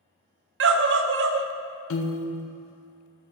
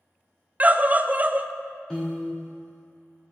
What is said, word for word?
(no speech)